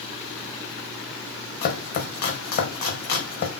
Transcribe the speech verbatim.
(no speech)